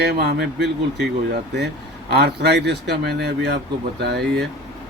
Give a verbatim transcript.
छः माह में बिल्कुल ठीक हो जाते हैं। आर्थराइटिस का मैंने अभी आपको बताया ही है।